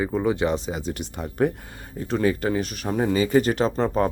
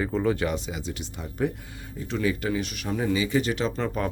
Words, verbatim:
এগুলো যা আছে অ্যাজ ইট ইজ থাকবে। একটু নেকটা নিয়ে এসো সামনে। নেকে যেটা আপনার